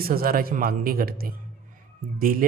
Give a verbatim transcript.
वीस हजाराची मागणी करते. दिले